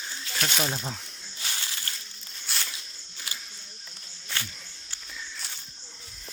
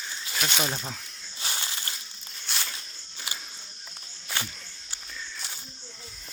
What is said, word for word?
Kartal apa?